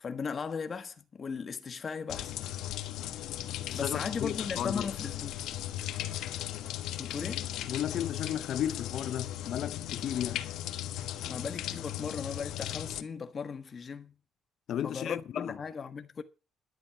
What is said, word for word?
فالبناء العضلي يبقى احسن والاستشفاء يبقى احسن. بس شكلك عادي خبير برضه في الحوار نعيدها ده. مره في الاسبوع. بتقول ايه؟ بقول لك انت شكلك خبير في الحوار ده، بقالك كتير يعني. ما بقالي كتير بتمرن، انا بقالي بتاع خمس سنين بتمرن في الجيم. طب انت شايف فجربت كل بقى، حاجه وعملت كل